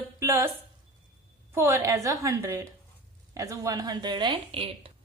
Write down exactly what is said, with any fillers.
plus four as a hundred, as a one hundred eight.